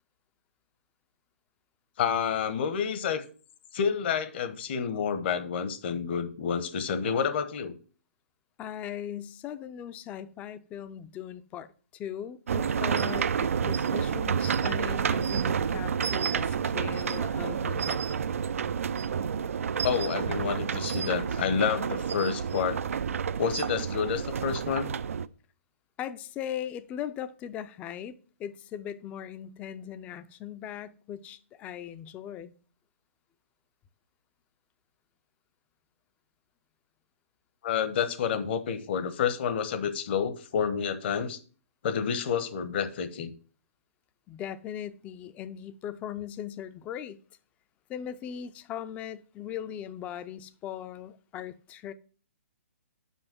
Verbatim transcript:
Uh, movies, I feel like I've seen more bad ones than good ones recently. What about you? I saw the new sci fi film Dune Part two. I thought it was visually stunning and really captured the scale of the drama. Oh, I've been wanting to see that. I love the first part. Was it as good as the first one? I'd say it lived up to the hype. It's a bit more intense and action packed, which I enjoyed. Uh, that's what I'm hoping for. The first one was a bit slow for me at times, but the visuals were breathtaking. Definitely, and the performances are great. Timothy Chalamet really embodies Paul Arthur.